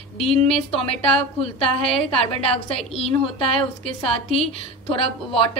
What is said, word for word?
दिन में स्टोमेटा खुलता है, कार्बन डाइऑक्साइड इन होता है, उसके साथ ही थोड़ा वाटर